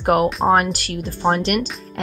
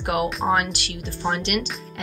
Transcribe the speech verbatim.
go onto the fondant and